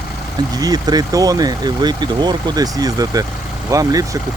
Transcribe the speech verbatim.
дві-три тони, і ви під горку десь їздите, вам ліпше купити